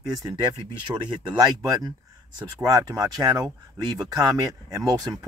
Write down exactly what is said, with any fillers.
this, then definitely be sure to hit the like button, subscribe to my channel, leave a comment, and most important,